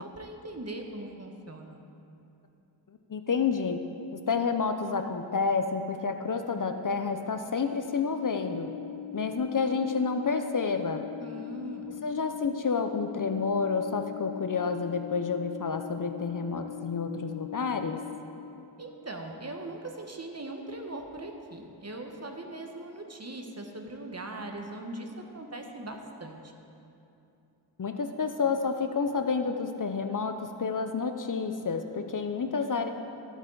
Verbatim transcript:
Só para entender como funciona. Entendi. Os terremotos acontecem porque a crosta da Terra está sempre se movendo, mesmo que a gente não perceba. Hum, Você já sentiu algum tremor ou só ficou curiosa depois de ouvir falar sobre terremotos em outros lugares? então, eu nunca senti nenhum tremor por aqui. Eu só vi mesmo notícias sobre lugares onde isso acontece bastante. Muitas pessoas só ficam sabendo dos terremotos pelas notícias, porque em muitas áreas